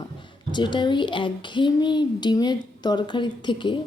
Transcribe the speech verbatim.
যেটা ওই একঘেয়েমি ডিমের তরকারির থেকে